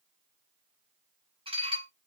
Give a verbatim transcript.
(no speech)